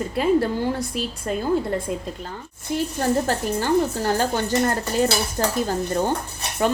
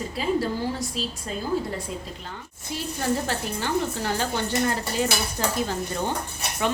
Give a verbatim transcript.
இருக்கேன். இந்த மூணு சீட்ஸையும் இதில் சேர்த்துக்கலாம். சீட்ஸ் வந்து பார்த்திங்கன்னா உங்களுக்கு நல்லா கொஞ்ச நேரத்துலேயே ரோஸ்ட் ஆகி வந்துடும். ரொம்ப